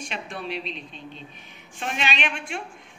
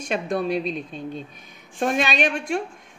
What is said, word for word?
शब्दों में भी लिखेंगे। समझ में आ गया बच्चों?